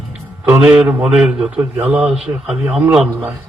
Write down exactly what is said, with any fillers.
তনের মনের যত জ্বালা আছে খালি আমরার নাই।